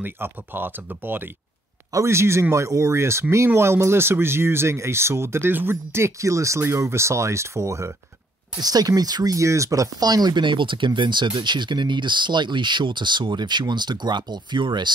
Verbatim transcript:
the upper part of the body. I was using my Aureus, meanwhile Melissa was using a sword that is ridiculously oversized for her. It's taken me three years, but I've finally been able to convince her that she's going to need a slightly shorter sword if she wants to grapple Furis.